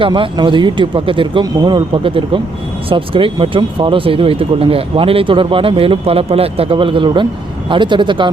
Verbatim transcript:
நமது யூடியூப் பக்கத்திற்கும் முகநூல் பக்கத்திற்கும் சப்ஸ்கிரைப் மற்றும் ஃபாலோ செய்து வைத்துக் கொள்ளுங்கள். வானிலை தொடர்பான மேலும் பல பல தகவல்களுடன் அடுத்தடுத்த